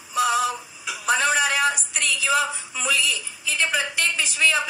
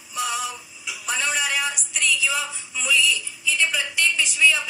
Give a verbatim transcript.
बनवणाऱ्या स्त्री किंवा मुलगी की ते प्रत्येक पिशवी